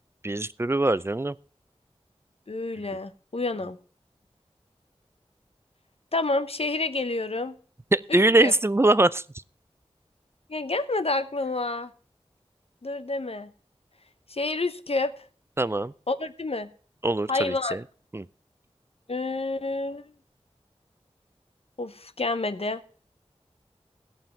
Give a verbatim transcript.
Bir sürü var canım. Öyle. Uyanım. Tamam, şehre geliyorum. Öyle Üsküp. isim bulamazsın. Ya gelmedi aklıma. Dur deme. Şehir Üsküp. Tamam. Olur değil mi? Olur tabii ki. Hayvan. Hı. Ee, of gelmedi.